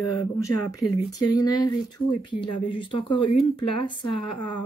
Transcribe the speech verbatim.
Euh, bon, j'ai appelé le vétérinaire et tout, et puis il avait juste encore une place à, à